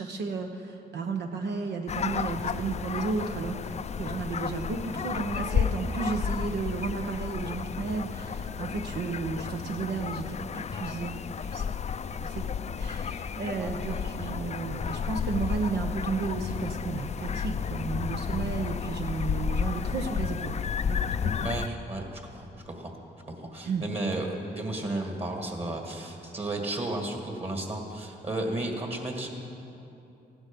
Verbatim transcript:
chercher euh, à rendre l'appareil, à dépanner, à être disponible pour les autres, alors que j'en avais déjà beaucoup trop dans mon assiette. En plus, j'essayais de rendre l'appareil aux gens qui venaient. En fait, je, je, je suis sortie de derrière et j'étais épuisée. Euh, je pense que le moral il est un peu tombé aussi parce que la fatigue, le sommeil, et puis j'en ai trop sur les épaules. Ouais, ouais, je comprends, je comprends, je comprends. Mm. Mais, mais euh, émotionnellement parlant, ça doit, ça doit être chaud, hein, surtout pour l'instant. Euh, mais quand tu m'as dit